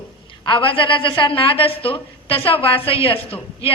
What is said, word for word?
आवाजाला जसा नाद असतो तसा वासही असतो.